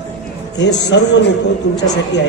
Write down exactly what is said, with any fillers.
हे सर्व लोक तुमच्यासाठी